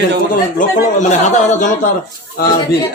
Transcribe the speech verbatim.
লক্ষ মানে হাজার হাজার জনতার ভিড়।